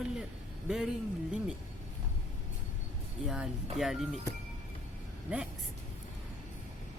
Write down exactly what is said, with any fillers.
bearing limit. Yeah, yeah, limit. Next.